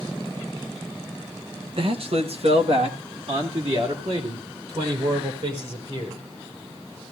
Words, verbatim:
The hatch lids fell back onto the outer plating. Twenty horrible faces appeared.